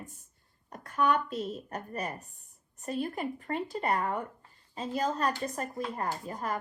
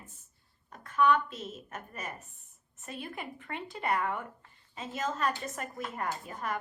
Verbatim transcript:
a copy of this. So you can print it out, and you'll have, just like we have, you'll have